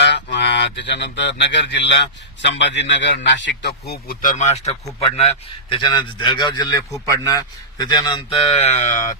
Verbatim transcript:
त्याच्यानंतर नगर जिल्हा, संभाजीनगर, नाशिक तर खूप, उत्तर महाराष्ट्र खूप पडणार, त्याच्यानंतर जळगाव जिल्हे खूप पडणार, त्याच्यानंतर